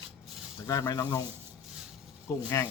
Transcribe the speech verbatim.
อยากได้ไหมน้องนงกุ้งแห้ง